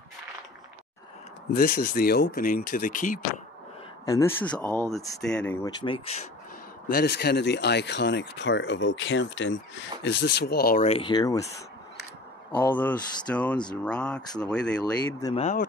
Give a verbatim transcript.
This is the opening to the keep, and this is all that's standing, which makes, that is kind of the iconic part of Okehampton, is this wall right here with all those stones and rocks and the way they laid them out.